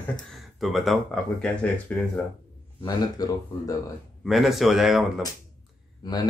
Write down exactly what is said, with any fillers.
तो बताओ आपका कैसा एक्सपीरियंस रहा? मेहनत करो फुल दवाई, मेहनत से हो जाएगा मतलब। मैंने